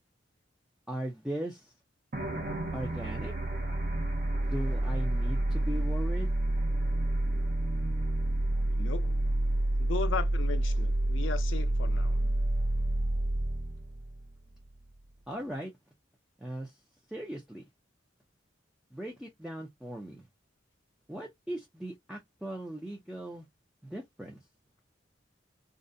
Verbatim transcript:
Are these organic? Do I need to be worried? Nope. Those are conventional. We are safe for now. All right. Uh, seriously, break it down for me. What is the actual legal difference?